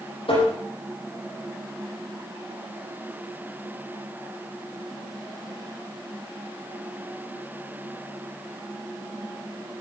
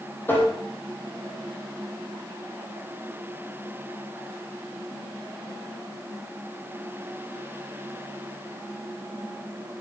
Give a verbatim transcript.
(no speech)